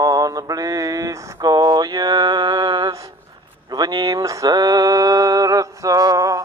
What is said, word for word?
On blisko jest, w nim serca